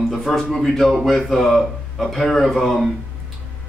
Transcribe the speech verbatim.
The first movie dealt with uh, a pair of um,